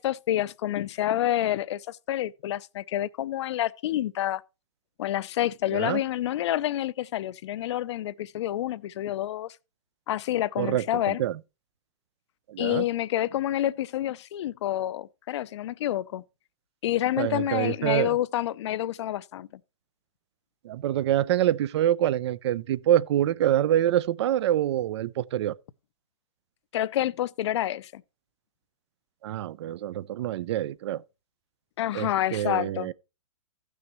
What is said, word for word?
estos días comencé a ver esas películas, me quedé como en la quinta o en la sexta. Yo la vi Ya, en el, no en el orden en el que salió, sino en el orden de episodio uno, episodio dos, así la comencé a correcto, te ver. entiendo. Ya. Y me quedé como en el episodio cinco, creo, si no me equivoco. Y Pues realmente en el que me, me ha ido dice, gustando, me ha ido gustando bastante. ya, pero te quedaste en el episodio cuál, en el que el tipo descubre que Darth Vader es su padre o el posterior. Creo que el posterior a ese. Ah, ok, o sea, el retorno del Jedi, creo. Ajá, exacto. Este,